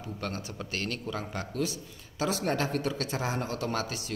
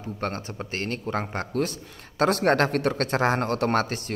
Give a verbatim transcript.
banget seperti ini, kurang bagus. Terus nggak ada fitur kecerahan otomatis juga.